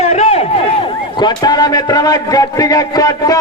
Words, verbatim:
కొట్టాల మిత్రమా, గట్టిగా కొట్ట.